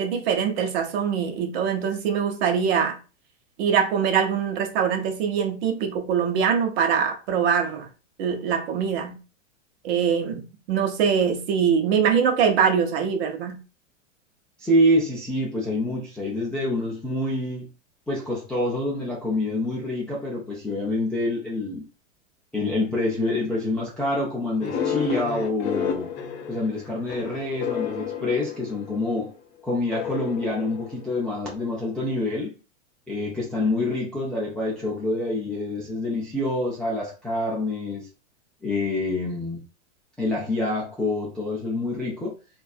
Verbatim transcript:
es diferente el sazón y, y todo, entonces sí me gustaría ir a comer a algún restaurante así bien típico colombiano para probar la comida. Eh, no sé si, me imagino que hay varios ahí, ¿verdad? Sí, sí, sí, pues hay muchos, hay desde unos muy, pues costosos, donde la comida es muy rica, pero pues sí, obviamente el, el, el, el precio, el precio es más caro, como Andrés Chía o pues Andrés Carne de Res o Andrés Express, que son como comida colombiana un poquito de más, de más alto nivel, eh, que están muy ricos. La arepa de choclo de ahí es, es deliciosa, las carnes, eh, el ajiaco, todo eso es muy rico.